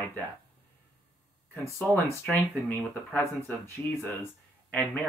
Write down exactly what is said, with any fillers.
my death. Console and strengthen me with the presence of Jesus and Mary.